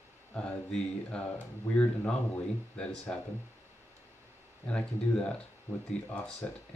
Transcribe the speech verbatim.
uh, the uh, weird anomaly that has happened, and I can do that with the offset